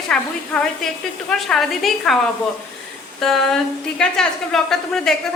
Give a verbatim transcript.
সাবুই খাওয়াইতে একটু একটু করে সারাদিনেই খাওয়াবো। তো ঠিক আছে, আজকে ব্লগটা তোমরা দেখতে